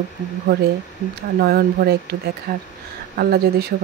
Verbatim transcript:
ভরে নয়ন ভরে একটু দেখার। আল্লাহ যদি